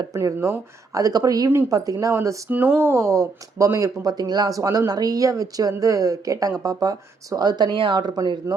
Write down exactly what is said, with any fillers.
Cut பண்ணியிருந்தோம். அதுக்கப்புறம் evening பார்த்தீங்கன்னா அந்த ஸ்னோ பொம்மைங்க இருக்கும் பார்த்தீங்களா, ஸோ அந்த நிறைய வச்சு வந்து கேட்டாங்க பாப்பா. ஸோ அது தனியாக ஆர்டர் பண்ணியிருந்தோம்.